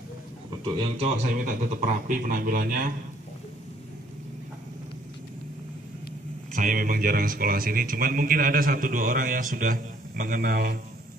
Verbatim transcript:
Untuk yang cowok saya minta tetap rapi penampilannya. Saya memang jarang sekolah sini, cuman mungkin ada satu dua orang yang sudah mengenal